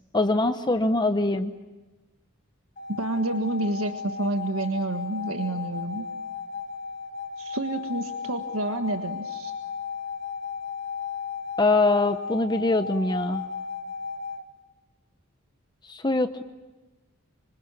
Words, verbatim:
O zaman sorumu alayım. Bence bunu bileceksin. Sana güveniyorum ve inanıyorum. Su yutmuş toprağa ne denir? Aa, bunu biliyordum ya. Su yut